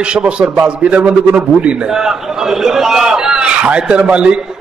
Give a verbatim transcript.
একশো বছর বাঁচবি, এর মধ্যে কোনো ভুলই নাই। হায়াতের মালিক